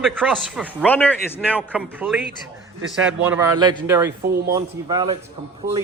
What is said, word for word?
The CrossFit Runner is now complete. This had one of our legendary full Monty valets, complete.